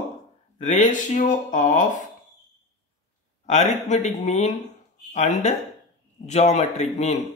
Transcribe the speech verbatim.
ratio of arithmetic mean and geometric mean.